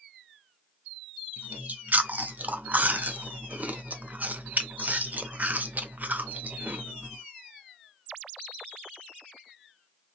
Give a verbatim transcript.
(no speech)